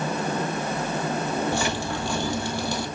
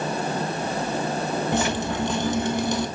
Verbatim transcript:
(no speech)